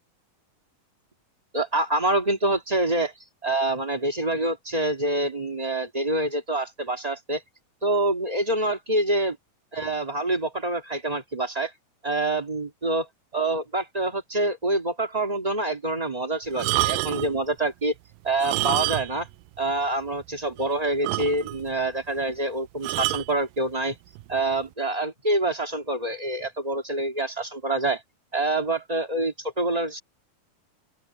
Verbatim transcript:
তো আ- আমারও কিন্তু হচ্ছে যে আহ, মানে বেশিরভাগই হচ্ছে যে উম, আহ, দেরি হয়ে যেত আসতে, বাসা আসতে। তো এই জন্য আর কি যে আহ, ভালোই বকা টকা খাইতাম আর কি বাসায়। আহ, উম, তো বাট হচ্ছে ওই বকা খাওয়ার মধ্যে না এক ধরনের মজা ছিল আর কি, এখন যে মজাটা আর কি আহ, পাওয়া যায় না। আহ, আমরা হচ্ছে সব বড় হয়ে গেছি, উম, আহ, দেখা যায় যে ওরকম শাসন করার কেউ নাই। আহ, আর কে বা শাসন করবে, এ- এত বড় ছেলেকে কি আর শাসন করা যায়? বাট ওই ছোটবেলার